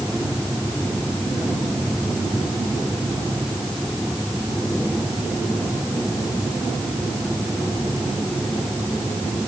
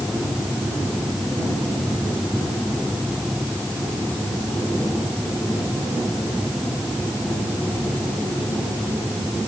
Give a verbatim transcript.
(no speech)